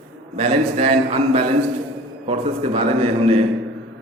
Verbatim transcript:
balanced and unbalanced forces के बारे में हमने